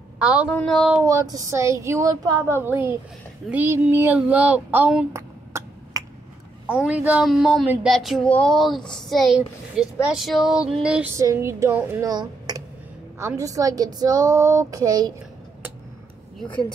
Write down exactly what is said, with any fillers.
I don't know what to say. You would probably leave me alone. On only the moment that you all say your specialness and you don't know. I'm just like, it's okay. You can